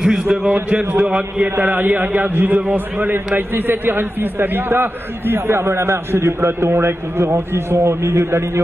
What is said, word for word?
Juste devant, James de Rami est à l'arrière, garde juste devant Smollett Maïté, c'est Irenfist Habitat qui ferme la marche du peloton. Les concurrents qui sont au milieu de la ligne